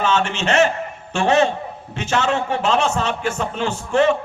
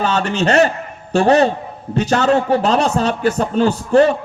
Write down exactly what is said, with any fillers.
आदमी है तो वो विचारों को, बाबा साहब के सपनों को